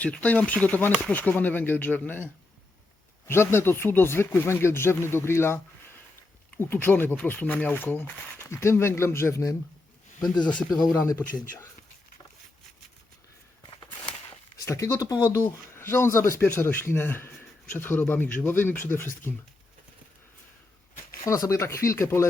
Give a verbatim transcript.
Tutaj mam przygotowany sproszkowany węgiel drzewny. Żadne to cudo, zwykły węgiel drzewny do grilla, utuczony po prostu na miałko. I tym węglem drzewnym będę zasypywał rany po cięciach. Z takiego to powodu, że on zabezpiecza roślinę przed chorobami grzybowymi przede wszystkim. Ona sobie tak chwilkę poleży.